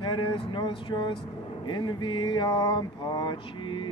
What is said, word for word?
eres nostros, enviam pacis.